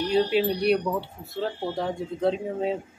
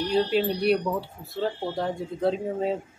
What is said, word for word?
European मिली बहुत खूबसूरत पौधा है जो कि गर्मियों में